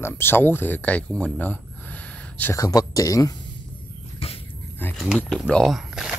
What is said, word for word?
làm xấu thì cây của mình nó sẽ không phát triển, ai cũng biết điều đó.